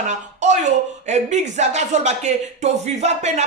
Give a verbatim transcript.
na oyo e big zaga zol bake to viva pena